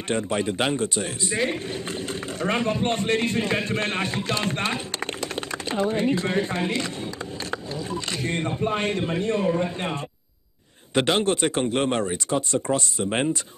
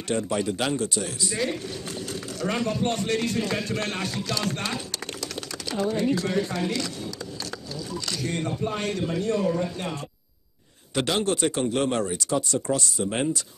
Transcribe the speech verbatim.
by the Dangotes. Today, a round of applause, ladies and gentlemen, as she does that. Thank you very kindly. She is applying the manure right now. The Dangote conglomerate cuts across cement,